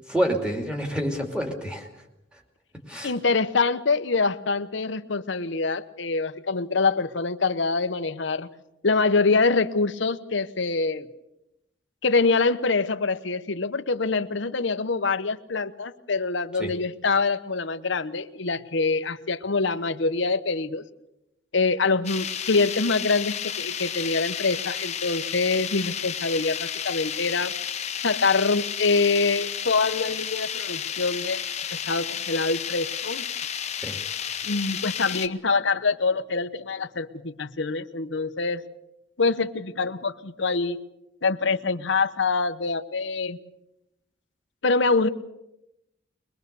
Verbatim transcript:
Fuerte, era una experiencia fuerte. Interesante y de bastante responsabilidad. Eh, básicamente era la persona encargada de manejar la mayoría de recursos que se que tenía la empresa, por así decirlo, porque pues la empresa tenía como varias plantas, pero la donde yo Sí, estaba era como la más grande y la que hacía como la mayoría de pedidos eh, a los m- clientes más grandes que, te- que tenía la empresa. Entonces mi responsabilidad básicamente era sacar eh, toda una línea de producción de pescado congelado y fresco, sí. y pues también estaba a cargo de todo lo que era el tema de las certificaciones. Entonces, puedes certificar un poquito ahí la empresa en H A C C P, D A P, pero me aburrí